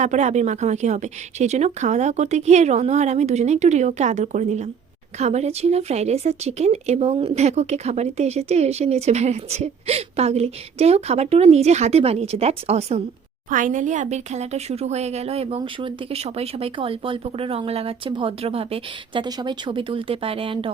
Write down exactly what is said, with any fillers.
তারপরে আবির মাখামাখি হবে। সেই জন্য খাওয়া দাওয়া করতে গিয়ে রণ আর আমি দুজনে একটু রিওকে আদর করে নিলাম। খাবারে ছিল ফ্রাইড রাইস আর চিকেন, এবং দেখো কে খাবারিতে এসেছে, এসে নেচে বেড়াচ্ছে পাগলি। যাই হোক, খাবারটা ওরা নিজে হাতে বানিয়েছে, দ্যাটস অসম। ফাইনালি আবির খেলাটা শুরু হয়ে গেল এবং শুরুর দিকে সবাই সবাইকে অল্প অল্প করে রং লাগাচ্ছে ভদ্রভাবে, যাতে সবাই ছবি তুলতে পারে অ্যান্ড